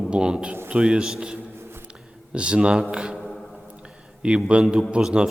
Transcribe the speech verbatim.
błąd. To jest znak ich błędu poznawczego.